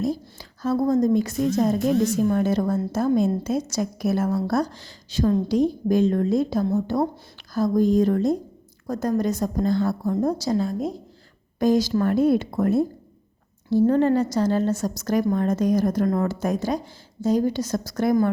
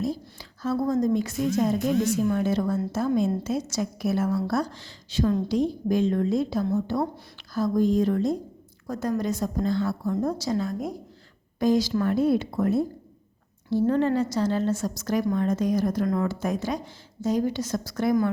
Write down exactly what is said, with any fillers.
ಹಾಗೂ ಒಂದು ಮಿಕ್ಸಿ ಜಾರ್ಗೆ ಬಿಸಿ ಮಾಡಿರುವಂಥ ಮೆಂತೆ, ಚಕ್ಕೆ, ಲವಂಗ, ಶುಂಠಿ, ಬೆಳ್ಳುಳ್ಳಿ, ಟೊಮೊಟೊ ಹಾಗೂ ಈರುಳ್ಳಿ, ಕೊತ್ತಂಬರಿ ಸೊಪ್ಪನ್ನ ಹಾಕ್ಕೊಂಡು ಚೆನ್ನಾಗಿ ಪೇಸ್ಟ್ ಮಾಡಿ ಇಟ್ಕೊಳ್ಳಿ. ಇನ್ನೂ ನನ್ನ ಚಾನಲ್ನ ಸಬ್ಸ್ಕ್ರೈಬ್ ಮಾಡದೇ ಯಾರಾದರೂ ನೋಡ್ತಾ ಇದ್ದರೆ ದಯವಿಟ್ಟು ಸಬ್ಸ್ಕ್ರೈಬ್ ಮಾಡಿ